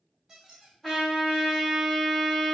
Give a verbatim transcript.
(no speech)